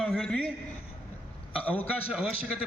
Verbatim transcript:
ಹೇಳಿದ್ವಿ ಅವಕಾಶ ಅವಶ್ಯಕತೆ